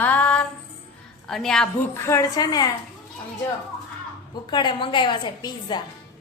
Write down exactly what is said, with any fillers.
અને આ ભૂખડ છે ને સમજો ભૂખડે મંગાવ્યા છે પીઝા